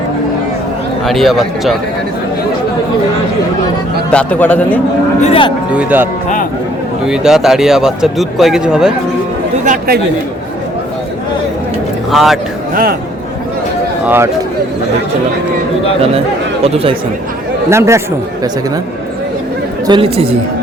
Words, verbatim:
আড়িয়া বাচ্চা, দাঁতে কটা জানি? দুই দাঁত। দুই দাঁত আড়িয়া বাচ্চা। দুধ কয় কেজি হবে? আট। আট কত চাইছেন? নাম দেড়শো পেঁচা কিনা? চল্লিশ কেজি।